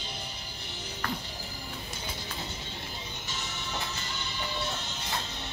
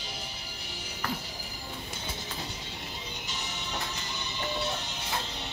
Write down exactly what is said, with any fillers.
(no speech)